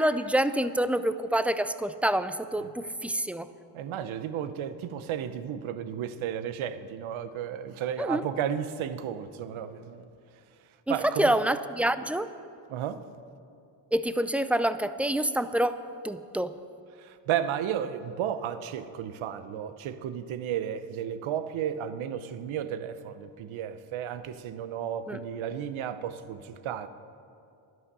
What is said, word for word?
di gente intorno preoccupata che ascoltava, ma è stato buffissimo. Immagino, tipo, tipo serie tv proprio di queste recenti, no? Cioè, uh-huh. Apocalisse in corso proprio. Infatti io ho un altro viaggio uh-huh. e ti consiglio di farlo anche a te, io stamperò tutto. Beh, ma io un po' cerco di farlo, cerco di tenere delle copie almeno sul mio telefono del P D F, anche se non ho quindi mm. la linea, posso consultarlo.